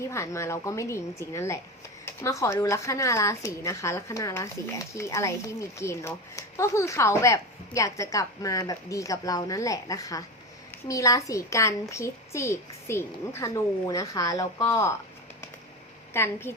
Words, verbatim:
ที่ผ่านมาเราก็ไม่ดีจริงๆนั่นแหละมาขอดูลัคนาราศีนะคะลัคนาราศีที่อะไรที่มีเกณฑ์เนาะก็คือเขาแบบอยากจะกลับมาแบบดีกับเรานั่นแหละนะคะมีราศีกันพิจิกสิงห์ธนูนะคะแล้วก็กันพิ